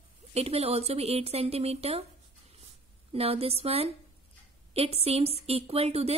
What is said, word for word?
it will also be eight centimeter. Now this one, it seems equal to this